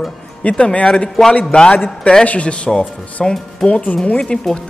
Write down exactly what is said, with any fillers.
e também a área de qualidade e testes de software. São pontos muito importantes